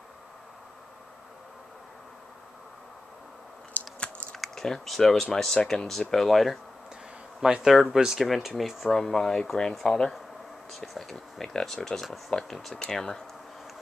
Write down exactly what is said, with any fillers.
Okay, so that was my second Zippo lighter. My third was given to me from my grandfather. Let's see if I can make that so it doesn't reflect into the camera.